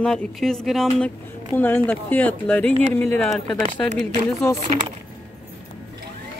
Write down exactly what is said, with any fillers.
Bunlar iki yüz gramlık. Bunların da fiyatları yirmi lira arkadaşlar. Bilginiz olsun.